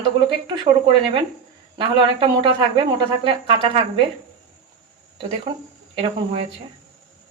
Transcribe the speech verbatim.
প্রান্তগুলোকে একটু সরু করে নেবেন, না হলে অনেকটা মোটা থাকবে, মোটা থাকলে কাঁচা থাকবে। তো দেখুন এরকম হয়েছে।